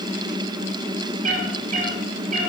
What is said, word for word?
(no speech)